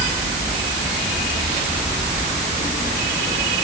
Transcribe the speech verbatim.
(no speech)